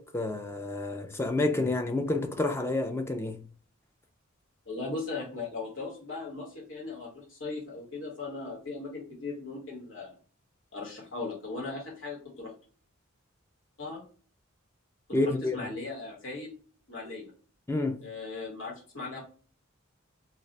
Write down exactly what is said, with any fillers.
آه، في اماكن، يعني ممكن تقترح عليا اماكن ايه؟ والله بص، احنا لو انت تقصد بقى المصيف يعني او هتروح تصيف او كده، فانا في اماكن كتير ممكن ارشحها لك. هو انا اخر حاجه كنت رحتها كنت ايه رحت هي؟ اسماعيليه، آه، فايد اسماعيليه. امم. أه ما اعرفش تسمع عنها.